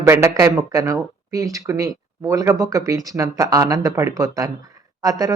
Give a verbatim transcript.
బెండకాయ ముక్కను పీల్చుకుని మూలగ బొక్క పీల్చినంత ఆనందపడిపోతాను. ఆ తర్వాత